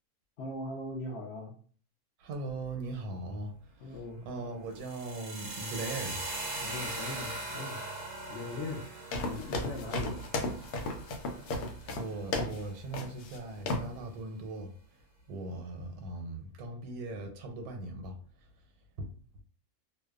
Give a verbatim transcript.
h e l l o h e l l o 你好呀。Hello，你好，Hello。啊、我叫 Blair。哦，你好。哦，有印。你你在哪里？我我现在是在加拿大多伦多，我嗯刚毕业差不多半年吧。